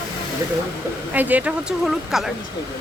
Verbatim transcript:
এই যে এটা হচ্ছে হলুদ কালার।